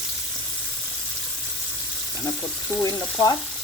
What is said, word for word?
I'm going to put two in the pot.